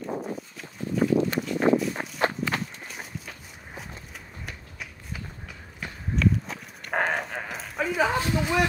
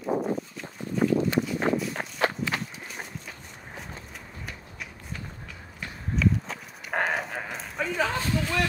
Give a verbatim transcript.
I need to hop in the whip.